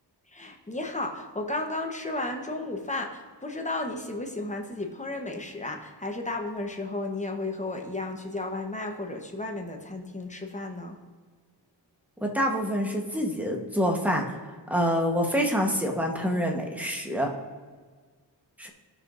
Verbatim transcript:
你好，我刚刚吃完中午饭，不知道你喜不喜欢自己烹饪美食啊？还是大部分时候你也会和我一样去叫外卖或者去外面的餐厅吃饭呢？我大部分是自己做饭，呃，我非常喜欢烹饪美食。